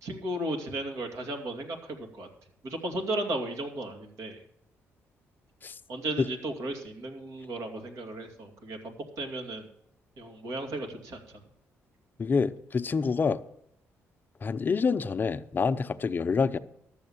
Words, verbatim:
친구로 지내는 걸 다시 한번 생각해 볼 것 같아. 무조건 손절한다고 이 정도는 아닌데 언제든지 또 그럴 수 있는 거라고 생각을 해서 그게 반복되면은 영 모양새가 좋지 않잖아. 그게 그 친구가 한 일 년 전에 나한테 갑자기 연락이